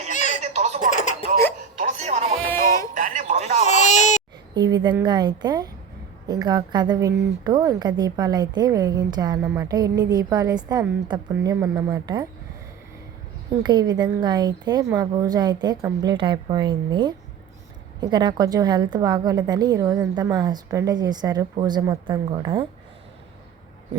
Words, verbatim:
ఎక్కడైతే తులసి కోట ఉందో, తులసి వనం ఉంటుందో దాన్ని బృందావనం అంటారు. ఈ విధంగా అయితే ఇంకా కథ వింటూ ఇంకా దీపాలు అయితే వెలిగించాలన్నమాట. ఎన్ని దీపాలు వేస్తే అంత పుణ్యం అన్నమాట. ఇంకా ఈ విధంగా అయితే మా పూజ అయితే కంప్లీట్ అయిపోయింది. ఇంకా నాకు కొంచెం హెల్త్ బాగోలేదని ఈరోజంతా మా హస్బెండే చేశారు పూజ మొత్తం కూడా.